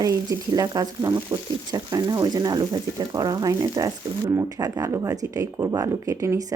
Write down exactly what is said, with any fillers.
আর এই যে ঢিলা কাজগুলো আমার করতে ইচ্ছা করে না, ওই জন্য আলু ভাজিটা করা হয় না। তো আজকে ভাবলাম উঠে আগে আলু ভাজিটাই করবো। আলু কেটে নিছি।